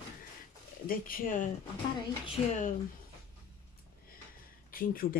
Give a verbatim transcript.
Deci apare aici Cinciul de